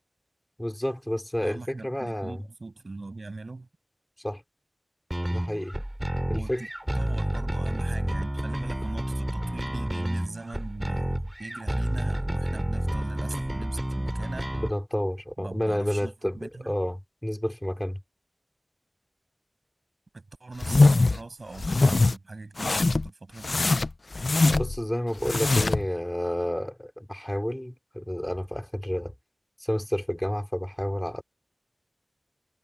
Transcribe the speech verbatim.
بالظبط، بس طالما احنا الفكرة بنكون بقى. مبسوط في إن هو بيعمله. صح، ده حقيقي. الفكرة. وبيتطور برضه أهم حاجة، يعني خلي بالك من نقطة التطوير دي، لأن الزمن آه، بيجري علينا وإحنا بنفضل للأسف بنمسك في المكانة، بنتطور، اه ما بن بنعرفش بنت نطلع منها. اه نثبت في مكاننا. بتطور نفسك في الدراسة أو بتتعلم حاجة جديدة في الفترة دي. بص زي ما بقول لك يعني، آه، بحاول. انا في اخر سمستر في الجامعة، فبحاول